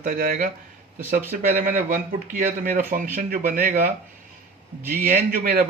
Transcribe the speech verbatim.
जाएगा। तो सबसे पहले मैंने वन पुट किया तो मेरा फंक्शन जो बनेगा जी एन जो मेरा